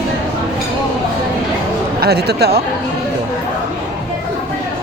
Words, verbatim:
Ah, dito ta, oh.